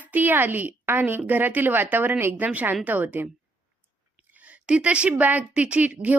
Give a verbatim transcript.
ती आली आणि घरातील वातावरण एकदम शांत होते. ती तशी बॅग तिची घेऊन